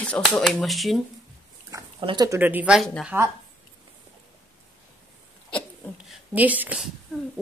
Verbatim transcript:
It's also a machine connected to the device in the heart. This